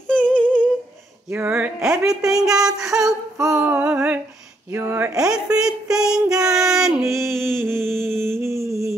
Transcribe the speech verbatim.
You're everything I've hoped for. You're everything I need.